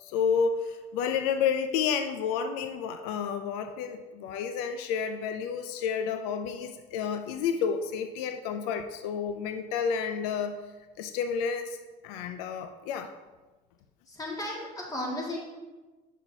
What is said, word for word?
So vulnerability and warmth in vo- uh, warmth in voice and shared values, shared uh, hobbies, uh, easy flow, safety and comfort. So mental and uh, stimulus and uh, yeah. Sometimes a conversation